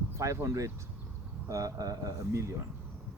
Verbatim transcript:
five hundred uh, uh, uh, million.